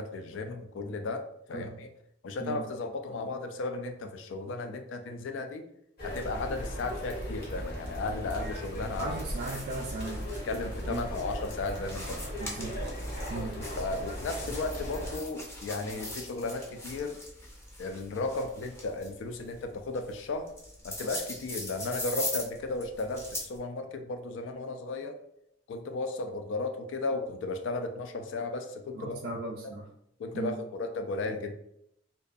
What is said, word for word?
في الجيم كل ده، فاهمني؟ مش هتعرف تظبطه مع بعض بسبب ان انت في الشغلانه اللي انت هتنزلها دي هتبقى عدد الساعات فيها كتير، فاهم؟ يعني اقل اقل شغلانه عشر ساعات ثمان ساعات بتتكلم في ثمان او عشر ساعات زي ما انت. وفي نفس الوقت برضه يعني في شغلانات كتير الرقم اللي انت الفلوس اللي انت بتاخدها في الشهر ما بتبقاش كتير، لان انا جربت قبل كده واشتغلت في السوبر ماركت برضه زمان وانا صغير، كنت بوصل اوردرات وكده وكنت بشتغل اتناشر ساعه بس كنت باخد كنت باخد مرتب قليل جدا.